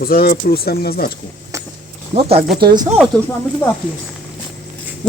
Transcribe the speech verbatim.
Poza plusem na znaczku. No tak, bo to jest, o, to już mamy dwa plus.